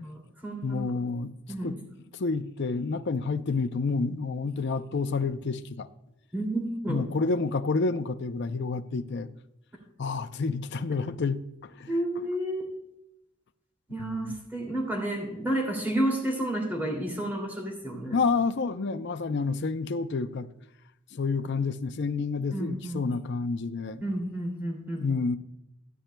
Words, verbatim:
もうつく、ついて中に入ってみるともう本当に圧倒される景色が、もうこれでもかこれでもかというぐらい広がっていて、ああついに来たんだなという。いやー素敵、なんかね、誰か修行してそうな人がいそうな場所ですよね。ああそうね、まさにあの宣教というかそういう感じですね。仙人が出てきそうな感じで。